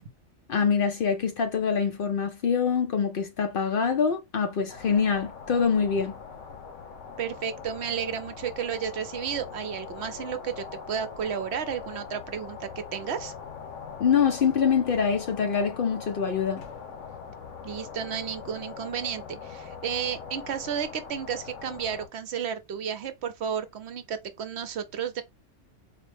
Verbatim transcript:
Ah, mira, sí, aquí está toda la información, como que está pagado. Ah, pues genial, todo muy bien. Perfecto, me alegra mucho de que lo hayas recibido. ¿Hay algo más en lo que yo te pueda colaborar? ¿Alguna otra pregunta que tengas? No, simplemente era eso, te agradezco mucho tu ayuda. Listo, no hay ningún inconveniente. Eh, en caso de que tengas que cambiar o cancelar tu viaje, por favor, comunícate con nosotros